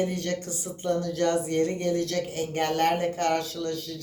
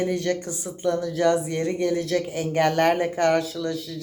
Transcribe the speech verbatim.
gelecek kısıtlanacağız, yeri gelecek engellerle karşılaşacağız.